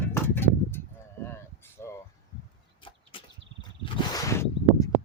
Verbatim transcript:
Alright, so